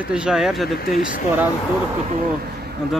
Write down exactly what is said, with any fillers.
Já era, já deve ter estourado todo, porque eu tô andando